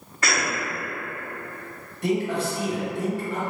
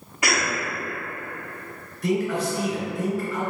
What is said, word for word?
Think of Steven. Think of